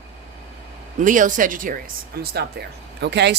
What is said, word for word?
Leo, Sagittarius. I'm going to stop there. Okay?